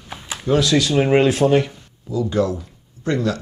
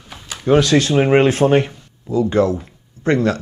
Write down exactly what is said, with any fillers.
You want to see something really funny? We'll go. Bring that